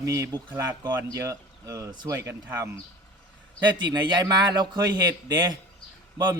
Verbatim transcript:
มีบุคลากรเยอะเออช่วยกันทำแท้จริงนะยายมาเราเคยเห็ดเด้บ่